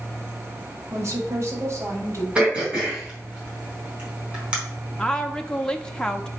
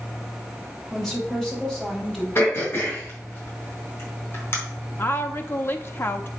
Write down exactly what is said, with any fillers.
When Sir Percival saw him do it, I recollect how